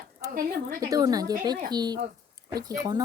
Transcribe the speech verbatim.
cái tôi là về bé chi bé chi có nó